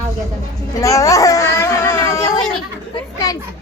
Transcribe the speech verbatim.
नाव घ्या